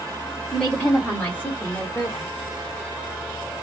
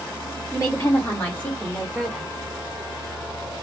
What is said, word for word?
You may depend upon my seeking no further.